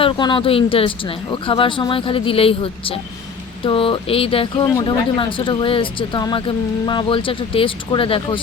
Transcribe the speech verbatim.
ওর কোনো অত ইন্টারেস্ট নেই, ও খাবার সময় খালি দিলেই হচ্ছে। তো এই দেখো মোটামুটি মাংসটা হয়ে এসছে, তো আমাকে মা বলছে একটা টেস্ট করে দেখো